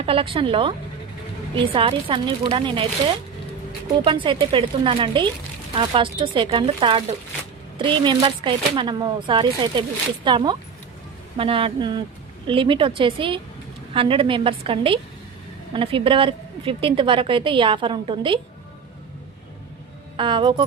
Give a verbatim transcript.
కలెక్షన్లో ఈ సారీస్ అన్నీ కూడా నేనైతే కూపన్స్ అయితే పెడుతున్నానండి. ఫస్ట్, సెకండ్, థర్డ్ త్రీ మెంబర్స్కి అయితే మనము సారీస్ అయితే ఇస్తాము. మన లిమిట్ వచ్చేసి హండ్రెడ్ మెంబర్స్కి అండి. మన ఫిబ్రవరి ఫిఫ్టీన్త్ వరకు అయితే ఈ ఆఫర్ ఉంటుంది. ఒక్కొక్క